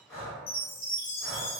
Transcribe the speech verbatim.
(no speech)